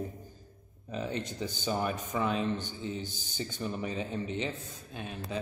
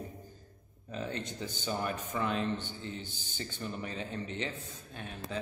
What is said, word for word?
Uh, each of the side frames is six millimeter M D F, and that